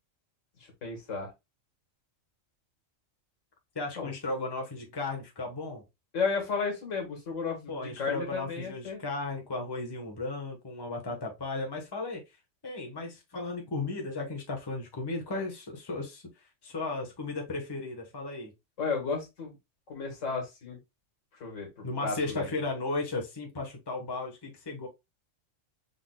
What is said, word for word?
Deixa eu pensar. Você acha que um estrogonofe de carne fica bom? Eu ia falar isso mesmo, o estrogonofe Pô, de carne também estrogonofezinho de até. carne com arrozinho branco, uma batata palha. Mas fala aí, ei, mas falando em comida, já que a gente tá falando de comida, quais su- suas, suas comidas preferidas? Fala aí. Olha, eu gosto de começar assim, deixa eu ver, por Numa prato, vai. sexta-feira à noite, assim, pra chutar o balde, o que que você gosta?